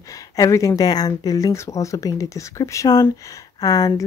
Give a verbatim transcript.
everything there, and the links will also be in the description. And